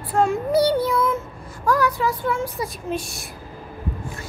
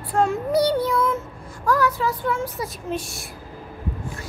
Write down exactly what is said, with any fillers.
Transform Minion. Aa transformers da çıkmış.